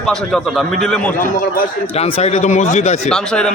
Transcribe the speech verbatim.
পাশে যতটা মিডিলে মসজিদ, ডান সাইডে তো মসজিদ আছে, ডান সাইডে